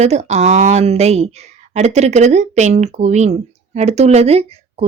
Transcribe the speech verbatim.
ஆந்தை, அடுத்து இருக்கிறது பெண்குயின், அடுத்துள்ளது